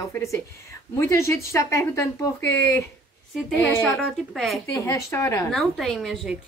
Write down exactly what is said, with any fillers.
oferecer. Muita gente está perguntando porque se tem é, restaurante perto. Se tem restaurante. Não tem, minha gente.